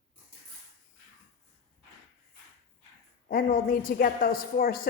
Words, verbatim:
And we'll need to get those four